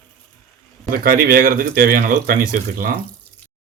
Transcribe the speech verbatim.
இந்த கறி வேகிறதுக்கு தேவையான அளவு தண்ணி சேர்த்துக்கலாம்.